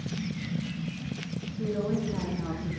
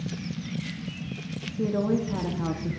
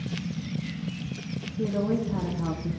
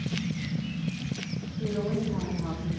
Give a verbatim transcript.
She had always had a healthy